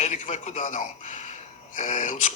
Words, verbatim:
ele que vai cuidar, não. É, o